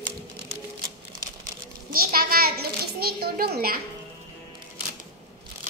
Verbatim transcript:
Ni kakak lukis ni tudung lah.